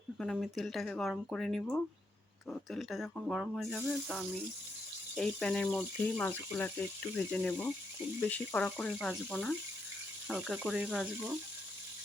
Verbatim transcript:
এখন আমি তেলটাকে গরম করে নিব। তো তেলটা যখন গরম হয়ে যাবে তো আমি এই প্যানের মধ্যেই মাছগুলোকে একটু ভেজে নেব। খুব বেশি কড়া করে ভাজবো না, হালকা করেই ভাজবো।